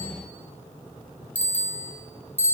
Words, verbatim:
(no speech)